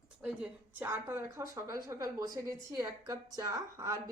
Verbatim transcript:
এই যে চাটা দেখাও, সকাল সকাল বসে গেছি এক কাপ চা আর